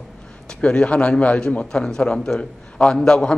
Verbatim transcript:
특별히 하나님을 알지 못하는 사람들, 안다고 하면